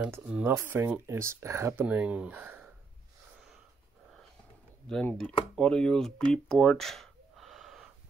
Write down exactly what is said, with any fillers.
and nothing is happening. Then the other U S B port,